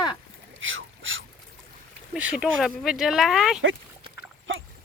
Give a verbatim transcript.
ไม่ใช่ดงเราไปเป็นอะไร